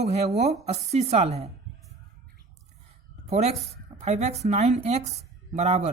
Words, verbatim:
है वो अस्सी साल है। Four x five x nine x बराबर